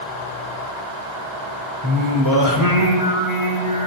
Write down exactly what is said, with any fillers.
(no speech)